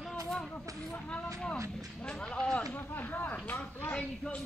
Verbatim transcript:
Wong, masuk liwat malam, Wong. Malam.